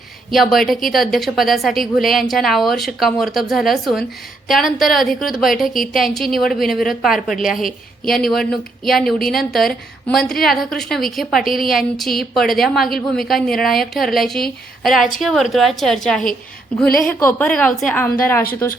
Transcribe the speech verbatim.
या बैठकीत अध्यक्षपदासाठी घुले यांच्या नावावर शिक्कामोर्तब झालं असून त्यानंतर अधिकृत बैठकीत त्यांची निवड बिनविरोध पार पडली आहे। या निवडणूक या निवडीनंतर मंत्री राधाकृष्ण विखे पाटील यांची पडद्यामागील भूमिका निर्णायक ठरल्याची राजकीय वर्तुळात चर्चा आहे। घुले हे कोपरगावचे आमदार आशुतोष